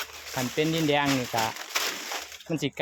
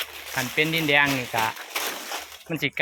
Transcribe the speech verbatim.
คันเป็นดินแดงนี่ก็มันสิ